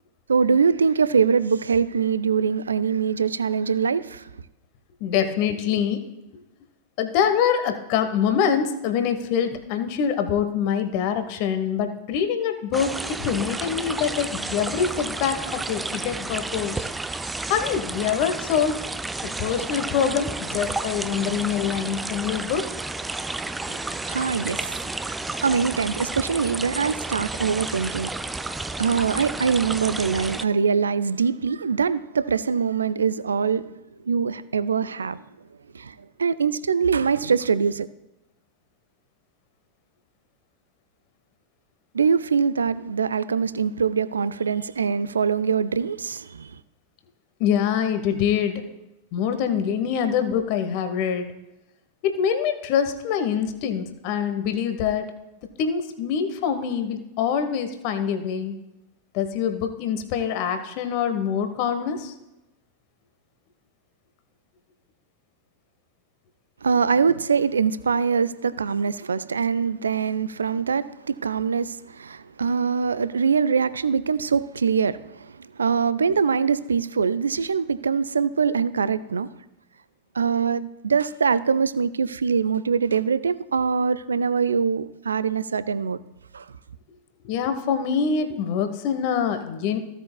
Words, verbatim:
So, do you think your favorite book helped me during any major challenge in life? Definitely. Uh, There were a cou- moments when I felt unsure about my direction, but reading a book, it reminded me that uh, every setback has a hidden purpose. Have you ever solved a personal problem just by remembering a line from your book? Ah, yes. Uh, many times, especially when I start overthinking. Uh, I, I remember the line, I realized deeply that the present moment is all you ever have. And instantly, my stress reduces. Do you feel that The Alchemist improved your confidence in following your dreams? Yeah, it did. More than any other book I have read. It made me trust my instincts and believe that the things meant for me will always find a way. Does your book inspire action or more calmness? Uh, I would say it inspires the calmness first, and then from that, the calmness, uh, real reaction becomes so clear. Uh, when the mind is peaceful, decision becomes simple and correct. No, uh, does the alchemist make you feel motivated every time, or whenever you are in a certain mood? Yeah, for me it works in a yin